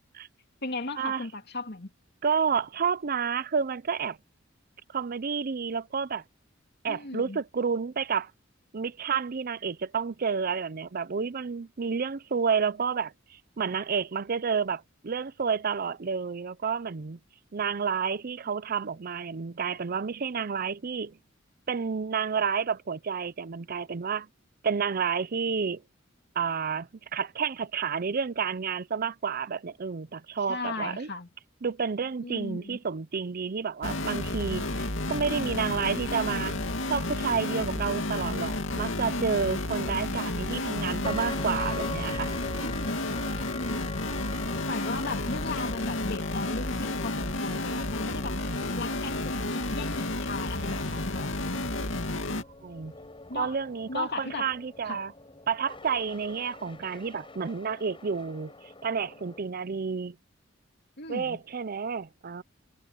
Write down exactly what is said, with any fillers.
เป็นไงบ้างคะคุณตัอ่ะกชอบไหมก็ชอบนะคือมันก็แอบคอมเมดี้ดีแล้วก็แบบแออืบมรู้สึกรุ้นไปกับมิชชั่นที่นางเอกจะต้องเจออะไรแบบเนี้ยแบบอุ้ยมันมีเรื่องซวยแล้วก็แบบเหมือนนางเอกมักจะเจอแบบเรื่องซวยตลอดเลยแล้วก็เหมือนนางร้ายที่เขาทำออกมาเนี่ยมันกลายเป็นว่าไม่ใช่นางร้ายที่เป็นนางร้ายแบบหัวใจแต่มันกลายเป็นว่าเป็นนางร้ายที่อ่าขัดแข้งขัดขาในเรื่องการงานซะมากกว่าแบบเนี้ยเออตักชอบใช่แบบว่าเอ้ย ค่ะดูเป็นเรื่องอืจริงที่สมมจริงดีที่แบบว่าบางทีก็ไม่ได้มีนางร้ายที่จะมาชอบผู้ชายเดียวกับเราตลอดหรอกมักจะเจอคนร้ายกาจในที่ทำงานซะมากกว่าแบบเนี้ยค่ะเหมือนว่าแบบเรื่องราวมันแบบเบสออนเรื่องจริงพอสมควรอะมันไม่ได้แบบรักกันจนแย่งหญิงชายอะไรแบบนั้นเนาะอืมนอกก็เรื่องนี้นก็ค่อนอกจากที่แบบข้างที่จะค่ะประทับใจในแง่ของการที่แบบเหมือนนางเอกอยู่แผนกสูตินารีอืมเวชใช่ไหมอ่า